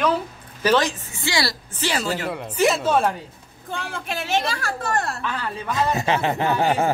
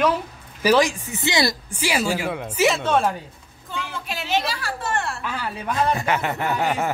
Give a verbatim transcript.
Te doy cien, cien, cien dólares. cien dólares. Como que le dejas a todas. Ajá, le vas a dar a esa.